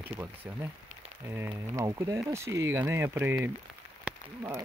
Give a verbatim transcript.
規模ですよね。えーまあ、奥平市がね、やっぱり、まあ、